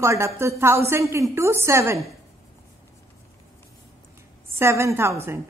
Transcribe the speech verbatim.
got up. So one thousand into seven. seven thousand.